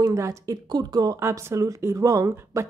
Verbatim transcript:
that it could go absolutely wrong, but